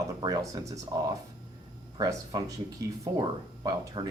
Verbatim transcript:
The Braille sense is off. Press function key four while turning